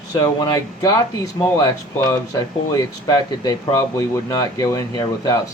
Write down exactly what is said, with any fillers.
So when I got these Molex plugs, I fully expected they probably would not go in here without